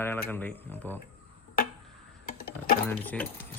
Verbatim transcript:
കാര്യങ്ങളൊക്കെ ഉണ്ട്. അപ്പോൾ അടിച്ച്